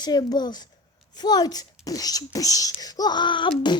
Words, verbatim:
Şey boss. Fight. Push push. Aa,